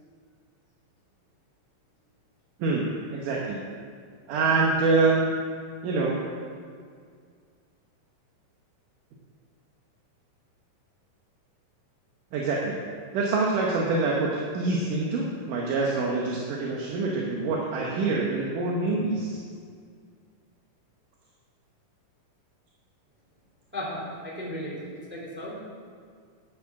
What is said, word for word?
Hmm, exactly. And, uh, you know, exactly. That sounds like something I could ease into. My jazz knowledge is pretty much limited to what I hear in old movies. Haha, I can relate. It's like a sound.